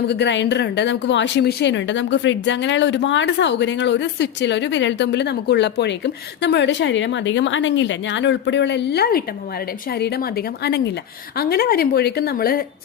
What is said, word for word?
നമുക്ക് ഗ്രൈൻഡർ ഉണ്ട്, നമുക്ക് വാഷിംഗ് മെഷീൻ ഉണ്ട്, നമുക്ക് ഫ്രിഡ്ജ്, അങ്ങനെയുള്ള ഒരുപാട് സൗകര്യങ്ങൾ ഒരു സ്വിച്ചിൽ ഒരു വിരൽത്തുമ്പിൽ നമുക്ക് ഉള്ളപ്പോഴേക്കും നമ്മളുടെ ശരീരം അധികം അനങ്ങില്ല. ഞാൻ ഉൾപ്പെടെയുള്ള എല്ലാ വീട്ടമ്മമാരുടെയും ശരീരം അധികം അനങ്ങില്ല. അങ്ങനെ വരുമ്പോഴേക്കും നമ്മൾ